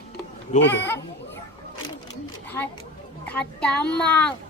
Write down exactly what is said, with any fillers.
요거 줘. 다, 다, 다망.